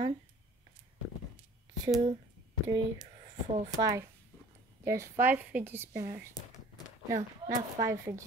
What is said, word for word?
One, two, three, four, five. There's five fidget spinners. No, not five fidget